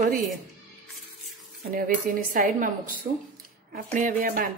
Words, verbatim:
ભરીએ અને હવે તેની સાઈડમાં મૂકશું. આપણે હવે આ બાંધ